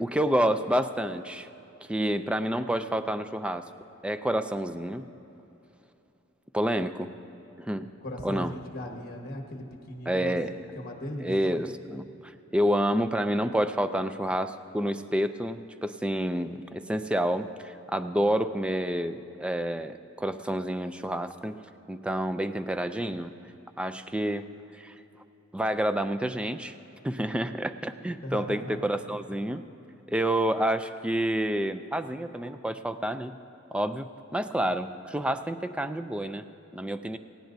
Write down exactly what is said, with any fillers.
O que eu gosto bastante, que pra mim não pode faltar no churrasco, é coraçãozinho. Polêmico? Hum. Ou não? De galinha, né? Aquele pequenininho, é, que é uma delícia. Isso. Eu amo, pra mim não pode faltar no churrasco, no espeto, tipo assim, essencial. Adoro comer é, coraçãozinho de churrasco, então bem temperadinho. Acho que vai agradar muita gente. Então tem que ter coraçãozinho. Eu acho que asinha também não pode faltar, né? Óbvio. Mas claro, churrasco tem que ter carne de boi, né? Na minha opinião.